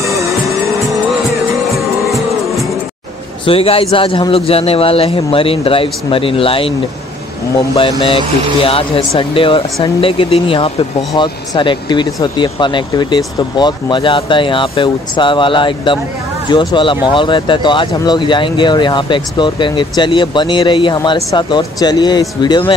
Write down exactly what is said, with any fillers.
सो so guys आज हम लोग जाने वाले हैं marine drives marine line Mumbai में, क्योंकि आज है संडे और संडे के दिन यहाँ पे बहुत सारे एक्टिविटीज़ होती है, फन एक्टिविटीज़। तो बहुत मज़ा आता है यहाँ पे, उत्साह वाला एकदम जोश वाला माहौल रहता है। तो आज हम लोग जाएंगे और यहाँ पे एक्सप्लोर करेंगे। चलिए बनी रहिए हमारे साथ और चलिए इस वीडियो में